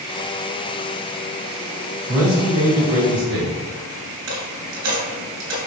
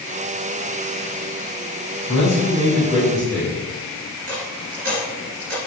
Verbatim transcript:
Once you made a great mistake.